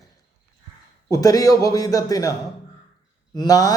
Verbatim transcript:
ഉത്തരീയ ഉപവീതത്തിന് നാല്